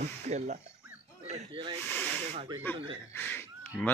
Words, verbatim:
केला